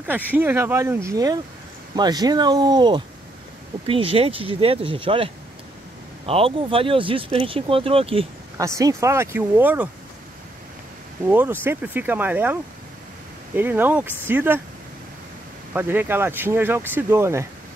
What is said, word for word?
A caixinha já vale um dinheiro. Imagina o, o pingente de dentro, gente, olha. Algo valiosíssimo que a gente encontrou aqui. Assim fala que o ouro, o ouro sempre fica amarelo. Ele não oxida. Pode ver que a latinha já oxidou, né?